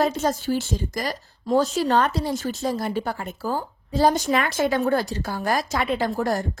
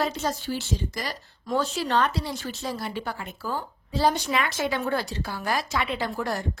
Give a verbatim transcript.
Varieties of sweets இருக்குது. Mostly north Indian ஸ்வீட்ஸில் இங்கே கண்டிப்பாக கிடைக்கும். இது எல்லாமே ஸ்நாக்ஸ் ஐட்டம் கூட வச்சுருக்காங்க, சாட் ஐட்டம் கூட இருக்குது.